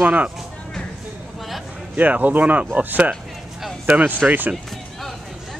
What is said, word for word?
One up. Hold one up? Yeah, hold one up. All set. Oh. Demonstration.